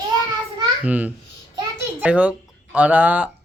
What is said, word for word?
হুম যাই হোক, ওরা